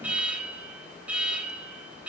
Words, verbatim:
(no speech)